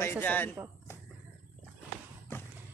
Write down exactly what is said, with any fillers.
Kayo dyan.